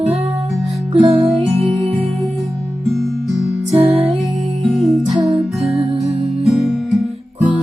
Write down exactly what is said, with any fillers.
ไกลใจ